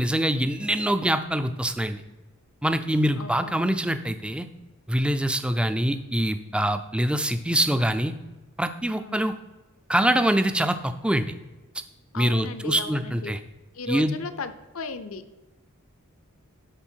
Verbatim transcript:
నిజంగా ఎన్నెన్నో జ్ఞాపకాలు గుర్తొస్తున్నాయండి. మనకి మీరు బాగా అవును. గమనించినట్టయితే విలేజెస్‌లో గాని, ఈ ఆహ్, లేదా సిటీస్‌లో గాని ప్రతి ఒక్కరు కలవడం అనేది చాలా తక్కువండి. మీరు అవునండి. అవునండి. చూసుకున్నట్టుంటే ఈ ఏద్ రోజుల్లో తగ్గిపోయింది.